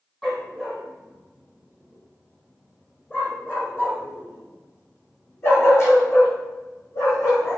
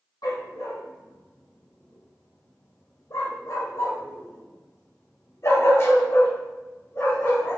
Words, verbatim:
(no speech)